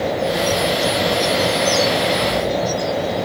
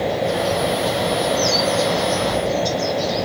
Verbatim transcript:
(no speech)